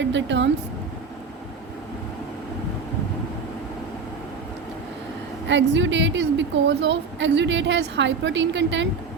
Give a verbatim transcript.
the terms. Exudate is because of exudate has high protein content.